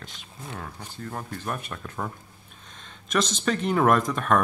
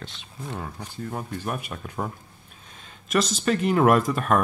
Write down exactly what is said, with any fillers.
Hmm, let's see what he's life jacket for. Just as Pegeen arrived at the harbour,